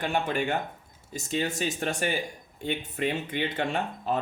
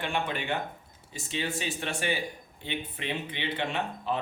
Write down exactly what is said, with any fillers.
करना पड़ेगा। स्केल से इस तरह से एक फ्रेम क्रिएट करना और